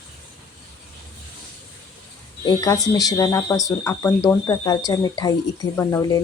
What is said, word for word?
एकाच मिश्रणापासून आपण दोन प्रकारच्या मिठाई इथे बनवलेल्या